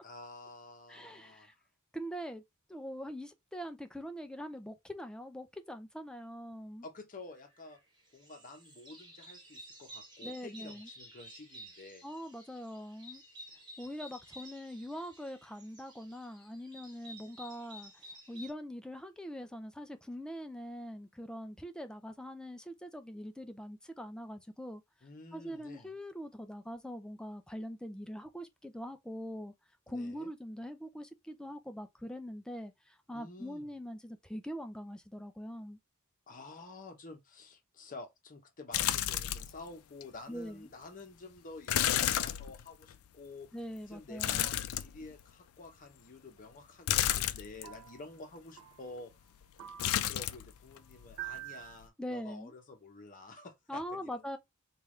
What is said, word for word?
아. 근데 어 이십 대한테 그런 얘기를 하면 먹히나요? 먹히지 않잖아요. 아 그쵸. 약간 뭔가 난 뭐든지 할 수 있을 것 같고 패기 네네. 넘치는 그런 시기인데 아 맞아요. 오히려 막 저는 유학을 간다거나 아니면은 뭔가 뭐 이런 일을 하기 위해서는 사실 국내에는 그런 필드에 나가서 하는 실제적인 일들이 많지가 않아 가지고 음 사실은 네. 해외로 더 나가서 뭔가 관련된 일을 하고 싶기도 하고 네. 공부를 좀 더 해 보고 싶기도 하고 막 그랬는데 아 음. 부모님은 진짜 되게 완강하시더라고요. 아 좀 진짜 좀 그때 마음이 되게 좀 싸우고 네. 나는 나는 좀 더 이렇게 뭔가 더 하고 싶고 네 지금 맞아요. 내가 지리에 학과 간 이유도 명확하게 있는데 "난 이런 거 하고 싶어." 그러고 이제 부모님은 "아니야. 너가 네. 어려서 몰라." 아 약간 이런 맞아요.